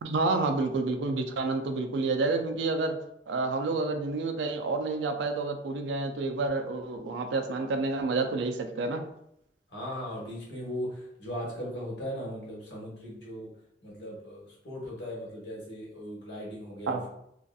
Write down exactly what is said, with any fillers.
हाँ हाँ, बिल्कुल बिल्कुल, बीच का आनंद तो बिल्कुल लिया जाएगा, क्योंकि अगर अ, हम लोग अगर जिंदगी में कहीं और नहीं जा पाए तो अगर पूरी गए हैं तो एक बार वहां पे स्नान करने का मजा तो ले ही सकते हैं ना। हाँ हाँ, बीच में वो जो आजकल का होता है ना, मतलब समुद्रिक जो मतलब स्पोर्ट होता है, मतलब जैसे ग्लाइडिंग हो गया, हाँ